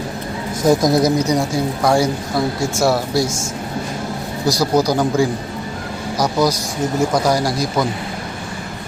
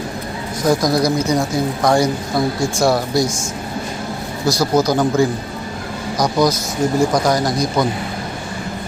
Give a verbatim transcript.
So ito ang gagamitin natin pain ang pizza base. Gusto po ito ng brim. Tapos bibili pa tayo ng hipon.